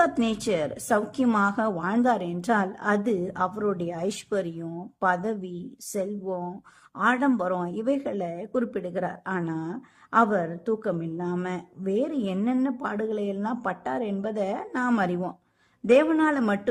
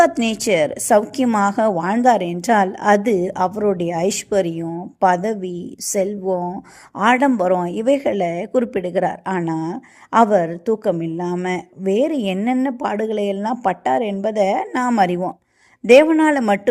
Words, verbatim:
Nature சௌக்கியமாக வாழ்ந்தார் என்றால் அது அவருடைய ஐஸ்வர்யம், பதவி, செல்வம், ஆடம்பரம் இவைகளை குறிப்பிடுகிறார். ஆனால் அவர் தூக்கம் இல்லாமல் வேறு என்னென்ன பாடுகளை எல்லாம் பட்டார் என்பதை நாம் அறிவோம். தேவனால் மட்டும்